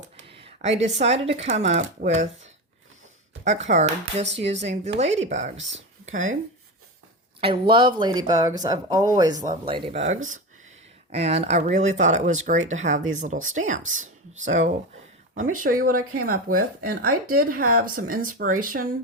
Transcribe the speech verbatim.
I decided to come up with a card just using the ladybugs, okay? I love ladybugs. I've always loved ladybugs. And I really thought it was great to have these little stamps. So let me show you what I came up with. And I did have some inspiration